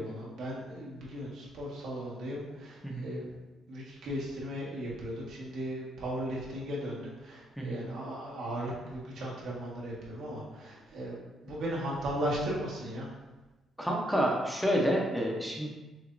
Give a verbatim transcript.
onu. Ben e, biliyorsun spor salonundayım. Hı hı. E, Vücut geliştirme yapıyordum. Şimdi powerlifting'e döndüm. Hı E, hı. Yani a- ağırlık ve güç antrenmanları yapıyorum ama e, bu beni hantallaştırmasın ya. Kanka şöyle, e, şimdi